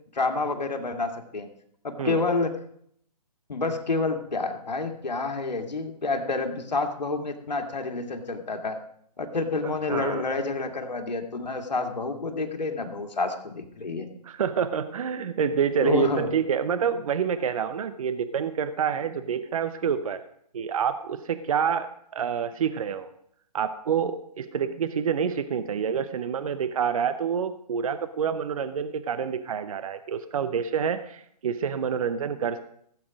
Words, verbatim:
Drama वगैरह बना सकते हैं। अब हम्म। केवल बस केवल प्यार, भाई क्या है ये जी, प्यार प्यार सास बहू में इतना अच्छा रिलेशन चलता था, और फिर फिल्मों ने लड़, हाँ। लड़ाई झगड़ा करवा दिया, तो ना सास बहू को देख रही है ना बहू सास को देख रही है। जी तो चलिए, ये तो ठीक है। मतलब वही मैं कह रहा हूँ ना कि ये डिपेंड करता है जो देख रहा है उसके ऊपर, कि आप उससे क्या अ, सीख रहे हो। आपको इस तरीके की चीजें नहीं सीखनी चाहिए। अगर सिनेमा में दिखा रहा है तो वो पूरा का पूरा मनोरंजन के कारण दिखाया जा रहा है, कि उसका उद्देश्य है कि इससे हम मनोरंजन कर